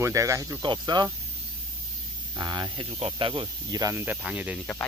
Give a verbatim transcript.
뭐 내가 해줄 거 없어? 아, 해줄 거 없다고? 일하는데 방해되니까 빨리